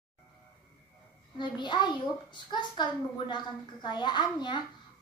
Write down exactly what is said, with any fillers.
Nabi Ayub suka sekali menggunakan kekayaannya